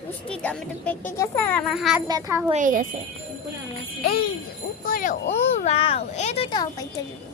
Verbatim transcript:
পুষ্টি টমেটো পেকে গেছে আর আমার হাত ব্যথা হয়ে গেছে এই উপরে ও ওয়াও এই দুটো পাইতে